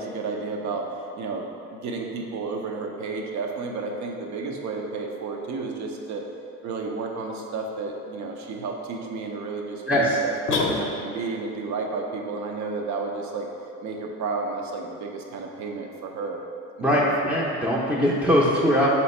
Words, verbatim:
a good idea about, you know, getting people over to her page, definitely, but I think the biggest way to pay it forward too is just to really work on the stuff that, you know, she helped teach me and to really just be Yes. and do like by people. And I know that that would just like make her proud. And that's like the biggest kind of payment for her moving Right, forward. yeah, don't forget those throughout